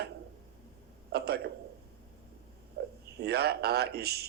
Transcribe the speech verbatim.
Ataque. Ya Aish.